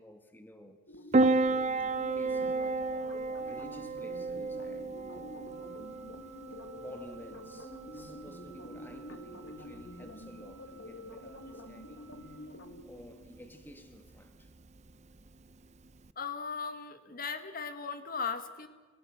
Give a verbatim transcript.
of you know places that are religious places and monuments. This is personally what I believe that really helps a lot to get a better understanding on the educational front. Um, David, I want to ask you